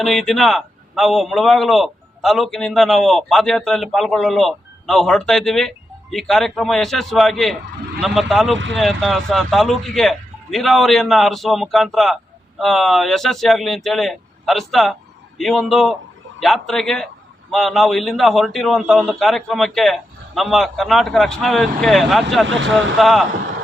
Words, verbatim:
ಈ ದಿನ ನಾವು ಮುಳಬಾಗಿಲು ತಾಲೂಕಿನಿಂದ ನಾವು ಪಾದಯಾತ್ರೆಯಲ್ಲಿ ಪಾಲ್ಗೊಳ್ಳಲು ನಾವು ಹೊರಡ್ತಾ ಇದ್ದೀವಿ. ಈ ಕಾರ್ಯಕ್ರಮ ಯಶಸ್ವಿಯಾಗಿ ನಮ್ಮ ತಾಲೂಕಿನ ತಾಲೂಕಿಗೆ ನೀರಾವರಿಯನ್ನು ಹರಿಸುವ ಮುಖಾಂತರ ಯಶಸ್ವಿಯಾಗಲಿ ಅಂತೇಳಿ ಹರಿಸ್ತಾ ಈ ಒಂದು ಯಾತ್ರೆಗೆ ನಾವು ಇಲ್ಲಿಂದ ಹೊರಟಿರುವಂಥ ಒಂದು ಕಾರ್ಯಕ್ರಮಕ್ಕೆ ನಮ್ಮ ಕರ್ನಾಟಕ ರಕ್ಷಣಾ ವೇದಿಕೆ ರಾಜ್ಯ ಅಧ್ಯಕ್ಷರಾದಂತಹ